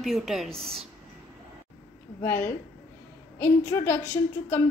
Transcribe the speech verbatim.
Computers. Well, introduction to computers.